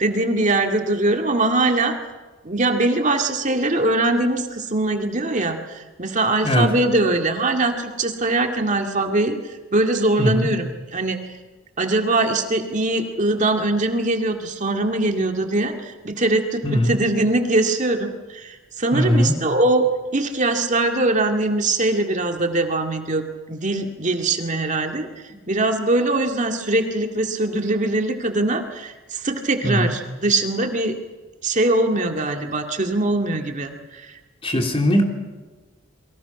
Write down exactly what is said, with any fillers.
dediğim bir yerde duruyorum ama hala ya belli başlı şeyleri öğrendiğimiz kısmına gidiyor ya. Mesela Evet. alfabe de öyle. Hala Türkçe sayarken alfabeyi böyle Hı hı. zorlanıyorum. Hani acaba işte i, ı'dan önce mi geliyordu, sonra mı geliyordu diye bir Hı tereddüt, bir hı. tedirginlik yaşıyorum. Hı Sanırım hı. işte o ilk yaşlarda öğrendiğimiz şeyle biraz da devam ediyor. Dil gelişimi herhalde. Biraz böyle o yüzden süreklilik ve sürdürülebilirlik adına sık Hı hı. tekrar dışında bir şey olmuyor galiba, çözüm olmuyor gibi. Kesinlikle